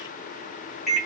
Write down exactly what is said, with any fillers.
(no speech)